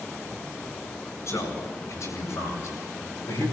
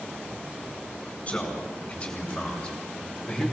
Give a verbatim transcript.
So, continuing thought.